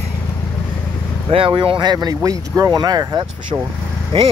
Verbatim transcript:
Well, we won't have any weeds growing there, that's for sure.